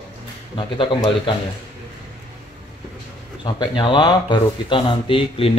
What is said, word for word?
Nah, kita kembalikan ya sampai nyala, baru kita nanti cleaning.